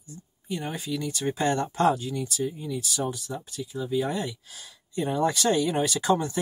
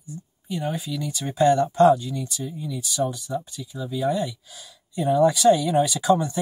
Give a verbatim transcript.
you know, if you need to repair that pad, you need to you need to solder to that particular V I A. You know, like I say, you know, it's a common thing.